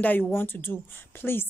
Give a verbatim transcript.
that you want to do, please